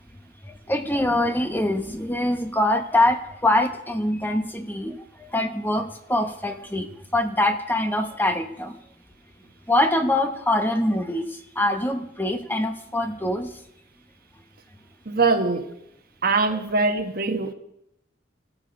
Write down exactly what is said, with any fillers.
It really is. He's got that quiet intensity that works perfectly for that kind of character. What about horror movies? Are you brave enough for those? Well, I'm very brave